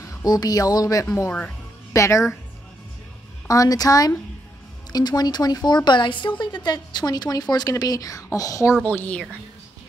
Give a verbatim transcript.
will be a little bit more better on the time in twenty twenty-four, but I still think that, that twenty twenty-four is going to be a horrible year.